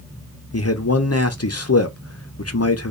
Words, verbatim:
He had one nasty slip, which might have